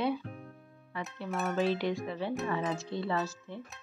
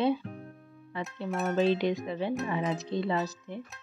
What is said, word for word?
আজকে মামা বাড়ি ডে সেভেন আর আজকেই লাস্ট ডে।